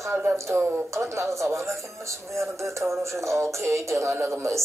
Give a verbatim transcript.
Kalau tuh kalau nggak kawan. Lagi mas biar dia tahu sih. Oke, jangan ada kemas.